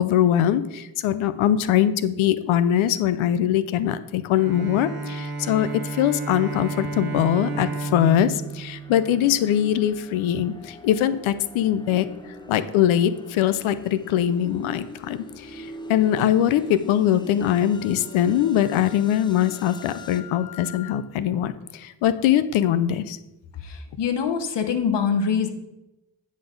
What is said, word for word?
overwhelmed. So now I'm trying to be honest when I really cannot take on more. So it feels uncomfortable at first, but it is really freeing. Even texting back like late feels like reclaiming my time. And I worry people will think I am distant, but I remind myself that burnout doesn't help anyone. What do you think on this? You know, setting boundaries